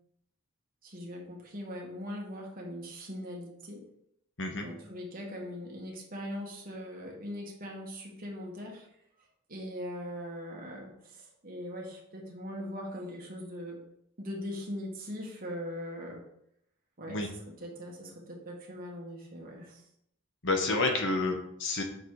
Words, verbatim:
Si j'ai bien compris, ouais, moins le voir comme une finalité, Mmh dans mh. tous les cas comme une une expérience, heu, une expérience supplémentaire et heu et ouais, peut-être moins le voir comme quelque chose de de définitif, heu, ouais, ça Oui. serait peut-être, heu, ça serait peut-être pas plus mal en effet, ouais. Bah, c'est vrai que c'est